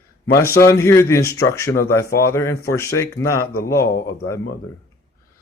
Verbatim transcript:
My son, hear the instruction of thy father, and forsake not the law of thy mother.